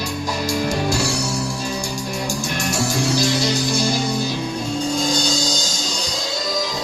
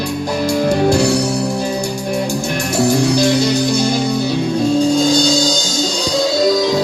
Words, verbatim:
(no speech)